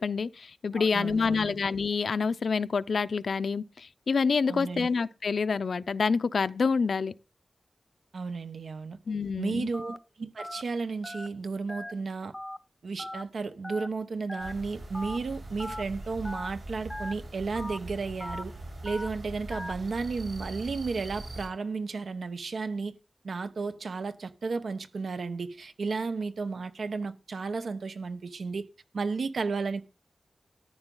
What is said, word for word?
చెప్పండి? ఇప్పుడు ఈ అవునవును. అనుమానాలు గానీ, అనవసరమైన కొట్లాటలు గానీ, ఇవన్నీ ఎందుకొస్తాయో అవునండి. నాకు తెలీదనమాట. దానికొక అర్థం ఉండాలి. అవునండి. అవును. హ్మ్. మీరు ఈ పరిచయాల నుంచి దూరమవుతున్న విష్ ఆహ్, తరు దూరమవుతున్న దాన్ని మీరు మీ ఫ్రెండ్‌తో మాట్లాడుకొని ఎలా దగ్గరయ్యారు? లేదు అంటే గనక ఆ బంధాన్ని మళ్ళీ మీరెలా ప్రారంభించారన్న విషయాన్ని నాతో చాలా చక్కగా పంచుకున్నారండి. ఇలా మీతో మాట్లాడడం నాకు చాలా సంతోషం అనిపిచ్చింది. మళ్ళీ కలవాలని